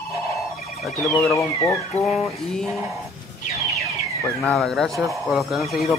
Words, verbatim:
Aquí les voy a grabar un poco y pues nada, gracias por los que han seguido